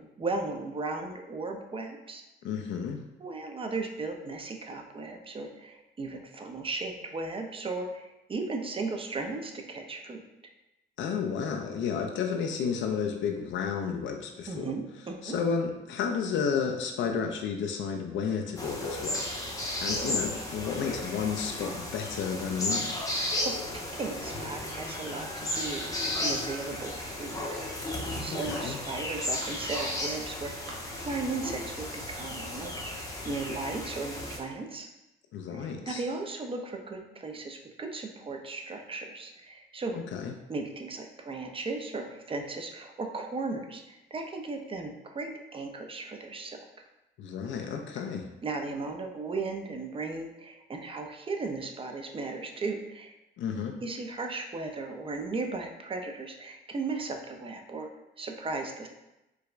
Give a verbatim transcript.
well-known round orb webs, Mm-hmm. while others build messy cobwebs or even funnel-shaped webs or even single strands to catch food. Oh, wow. Yeah, I've definitely seen some of those big round webs before. hmm hmm So, um, how does a spider actually decide where to build its web? And, you know, what makes one spot better than another? Well, picking a spot has a lot to do with the available food. So Okay. spiders often set up webs where flying insects will become, like near lights or even plants. Now, Right. they also look for good places with good support structures. So Okay. maybe things like branches or fences or corners that can give them great anchors for their silk. Right. Okay. Now, the amount of wind and rain and how hidden the spot is matters too. Mm-hmm. You see, harsh weather or nearby predators can mess up the web or surprise the